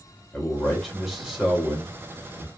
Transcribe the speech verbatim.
I will write to Missus Selwyn